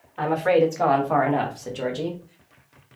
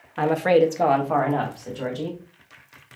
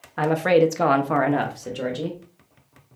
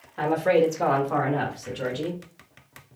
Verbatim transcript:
I'm afraid it's gone far enough, said Georgie.